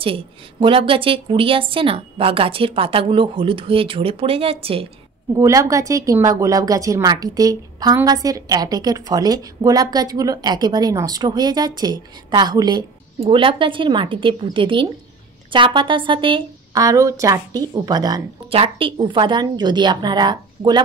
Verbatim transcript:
হচ্ছে, গোলাপ গাছে কুড়ি আসছে না বা গাছের পাতাগুলো হলুদ হয়ে ঝরে পড়ে যাচ্ছে। গোলাপ গাছে কিংবা গোলাপ গাছের মাটিতে ফাঙ্গাসের অ্যাটাকের ফলে গোলাপ গাছগুলো একেবারে নষ্ট হয়ে যাচ্ছে, তাহলে গোলাপ গাছের মাটিতে পুঁতে দিন চা পাতার সাথে আরও চারটি উপাদান। চারটি উপাদান যদি আপনারা গোলাপ